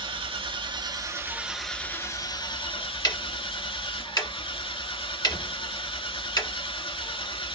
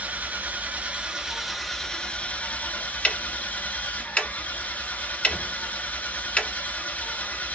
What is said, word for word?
(no speech)